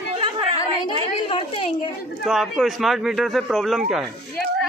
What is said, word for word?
हर महीने बिल भरते हैं। तो आपको स्मार्ट मीटर से प्रॉब्लम क्या है?